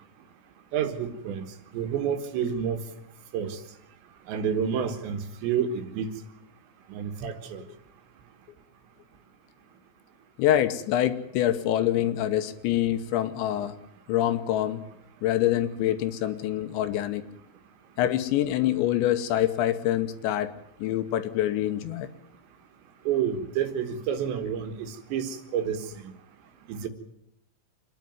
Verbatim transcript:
That's a good point. The humor feels more f- forced, and the romance can feel a bit manufactured. Yeah, it's like they are following a recipe from a rom com rather than creating something organic. Have you seen any older sci fi films that you particularly enjoy? Oh, definitely. two thousand one, A Space Odyssey is a